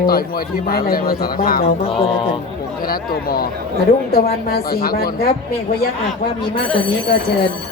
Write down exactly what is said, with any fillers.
ต่อยมวยที่มหาวิทยาลัยสารคามเรามากกว่ากันผมชนะตัวมอรุ่งตะวันมาสี่พันครับเมฆพยักหากว่ามีมากกว่านี้ก็เชิญ